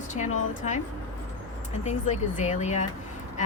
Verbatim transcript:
channel all the time, and things like azalea